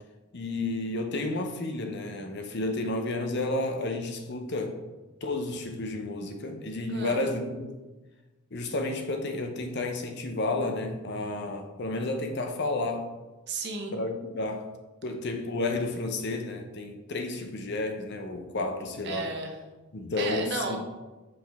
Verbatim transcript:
E eu tenho uma filha, né? Minha filha tem nove anos, ela, a gente escuta todos os tipos de música e de várias Ah, línguas, justamente para eu tentar incentivá-la, né? A, pelo menos a tentar falar, para sim. ajudar. Por- Tipo o R do francês, né? Tem três tipos de R's, né? Ou quatro, sei lá. É, Então, é, não. sim.